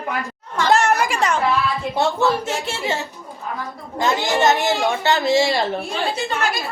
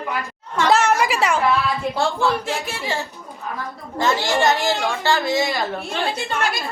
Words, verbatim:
দাও আমাকে দাও। কখন থেকে দাঁড়িয়ে দাঁড়িয়ে লটা বেজে গেল।